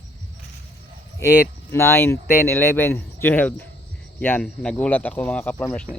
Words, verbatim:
eight, nine, ten, eleven, twelve. Yan, nagulat ako mga ka-farmers.